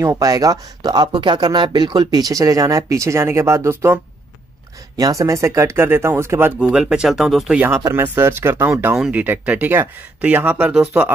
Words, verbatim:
हो पाएगा। तो आपको क्या करना है, बिल्कुल पीछे चले जाना है। पीछे जाने के बाद दोस्तों यहाँ से मैं इसे कट कर देता हूँ। उसके बाद गूगल पे चलता हूँ दोस्तों, यहाँ पर मैं सर्च करता हूँ डाउन डिटेक्टर, ठीक है। तो यहाँ पर दोस्तों